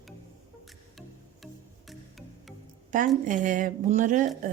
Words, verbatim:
Ben e, bunları